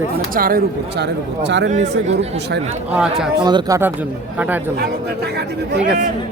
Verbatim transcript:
মানে চারের উপর চারের উপর চারের নিচে গরু পোষায় না। আচ্ছা, আমাদের কাটার জন্য কাটার জন্য ঠিক আছে।